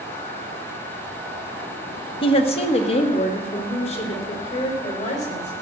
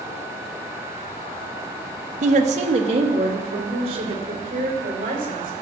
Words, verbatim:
He had seen the game warden from whom she had procured her license